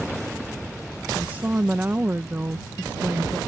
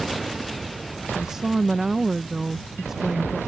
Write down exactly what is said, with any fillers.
I saw him an hour ago, explained Buck.